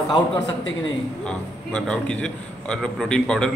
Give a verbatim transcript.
Workout कर सकते कि नहीं? हाँ, वर्कआउट कीजिए और प्रोटीन पाउडर